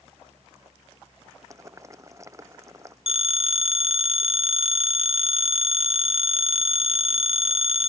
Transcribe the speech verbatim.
(no speech)